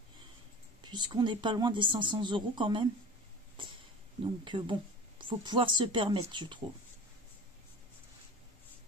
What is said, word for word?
puisqu'on n'est pas loin des cinq cents euros quand même. Donc euh, bon, faut pouvoir se permettre, je trouve.